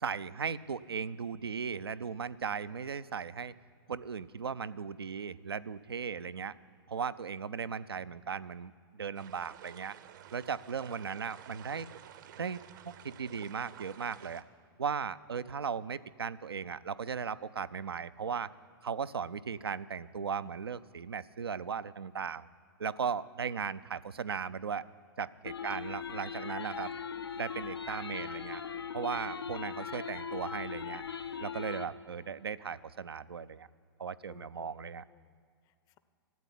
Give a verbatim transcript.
ใส่ให้ตัวเองดูดีและดูมั่นใจไม่ได้ใส่ให้คนอื่นคิดว่ามันดูดีและดูเท่อะไรเงี้ยเพราะว่าตัวเองก็ไม่ได้มั่นใจเหมือนกันมันเดินลำบากอะไรเงี้ยแล้วจากเรื่องวันนั้นน่ะมันได้ได้ข้อคิดดีๆมากเยอะมากเลยอะว่าเออถ้าเราไม่ปิดกั้นตัวเองอะเราก็จะได้รับโอกาสใหม่ๆเพราะว่าเขาก็สอนวิธีการแต่งตัวเหมือนเลือกสีแมตช์เสื้อหรือว่าอะไรต่างๆแล้วก็ได้งานถ่ายโฆษณามาด้วยจากเหตุการณ์หลังหลังจากนั้นนะครับได้เป็น Extra Main อะไรเงี้ยเพราะว่าพวกนั้นเขาช่วยแต่งตัวให้อะไรเงี้ยเราก็เลยแบบเออได้ได้ถ่ายโฆษณาด้วยอะไรเงี้ยเพราะว่าเจอแมวมองอะไรเงี้ย